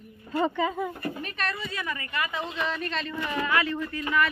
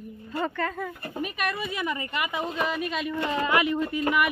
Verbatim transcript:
हो का? मी काय रोज येणार आहे का? आता उग निघाली आली होती ना